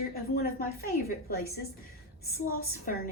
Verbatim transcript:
of one of my favorite places, Sloss Furniture.